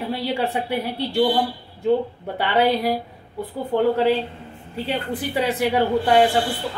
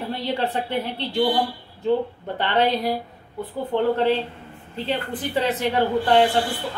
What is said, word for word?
हमें ये कर सकते हैं कि जो हम जो बता रहे हैं उसको फॉलो करें, ठीक है। उसी तरह से अगर होता है ऐसा कुछ तो